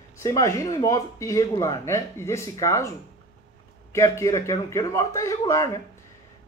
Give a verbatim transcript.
Você imagina um imóvel irregular, né? E nesse caso, quer queira, quer não queira, o imóvel está irregular, né?